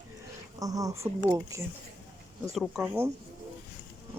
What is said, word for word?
Ага, футболки з рукавом.